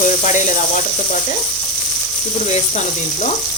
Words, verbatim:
పడేయలేదు ఆ వాటర్తో పాటే ఇప్పుడు వేస్తాను దీంట్లో.